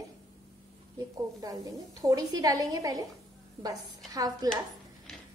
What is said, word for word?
ये कोक डाल देंगे, थोड़ी सी डालेंगे पहले, बस हाफ ग्लास।